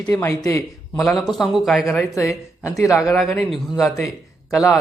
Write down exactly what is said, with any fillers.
ते माहिती आहे, मला नको सांगू काय करायचंय, आणि ती रागारागाने निघून जाते. कला